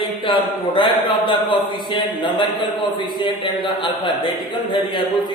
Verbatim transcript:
Product of the coefficient, numerical coefficient and the alphabetical variables